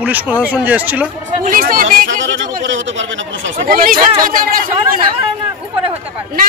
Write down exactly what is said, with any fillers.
Police প্রশাসন যে এসেছিল পুলিশও দেখে কিছু উপরে হতে পারবে না, প্রশাসন পুলিশের কথা আমরা শুনবো না, উপরে হতে পারবে না।